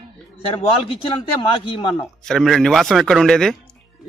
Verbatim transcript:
సరే వాళ్ళకి ఇచ్చినంతే మాకు ఇమ్మన్నాం. సరే మీరు నివాసం ఎక్కడ ఉండేది?